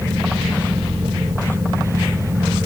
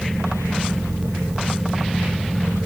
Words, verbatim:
(no speech)